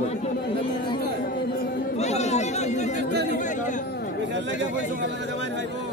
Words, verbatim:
Bener lagi apa yang soal zaman